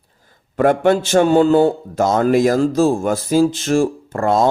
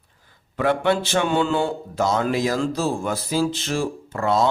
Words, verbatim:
ప్రపంచమును దానియందు వసించు ప్రా